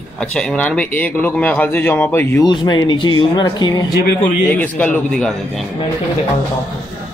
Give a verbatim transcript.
अच्छा इमरान भाई, एक लुक मेरे ख्याल से जो हमारे पास यूज में, ये नीचे यूज में रखी हुई है जी बिल्कुल, ये एक इसका लुक दिखा देते हैं। मैं इसको दिखा देता हूँ।